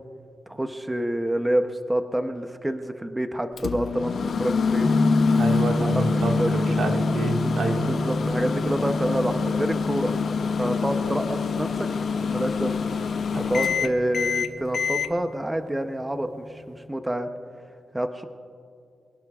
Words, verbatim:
تخش اللي هي بس تقعد تعمل سكيلز في البيت، حتى تقعد تنط الكورة في البيت. ايوه تعرف تعمل مش عارف ايه. ايوه بالظبط الحاجات دي كلها تعرف تعملها لوحدك غير الكورة. فتقعد ترقص نفسك بلاش ده، هتقعد تنططها ده عادي يعني، عبط مش مش متعة يعني. هتشوف